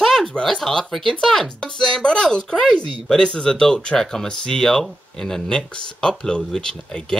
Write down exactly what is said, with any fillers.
times, bro. It's hard freaking times. I'm saying, bro, that was crazy. But this is a dope track. I'ma see y'all in the next upload, which again.